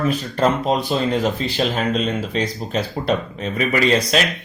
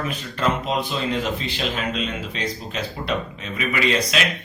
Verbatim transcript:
Mister Trump also in his official handle in the Facebook has put up. Everybody has said